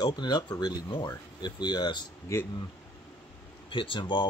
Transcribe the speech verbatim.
open it up for really more if we uh getting pits involved.